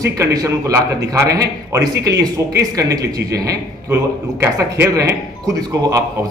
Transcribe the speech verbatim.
उसी कंडीशन उनको लाकर दिखा रहे हैं और इसी के लिए शोकेस करने के लिए चीजें हैं कि वो कैसा खेल रहे हैं, खुद इसको वो आप